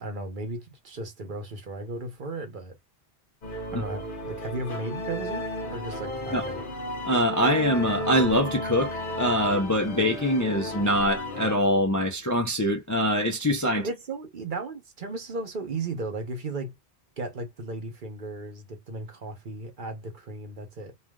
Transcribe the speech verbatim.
I don't know, maybe it's just the grocery store I go to for it, but I don't know. Like, have you ever made pickles yet, or just like? No. Uh, I am. Uh, I love to cook, uh, but baking is not at all my strong suit. Uh, it's too scientific. It's so e- that one's tiramisu is so easy though. Like if you like get like the lady fingers, dip them in coffee, add the cream. That's it.